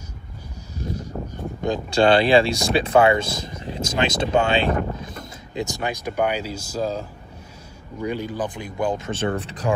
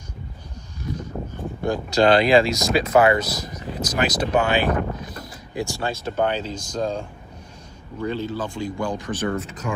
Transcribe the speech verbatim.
But uh, yeah, these Spitfires, it's nice to buy. It's nice to buy these uh, really lovely, well-preserved cars.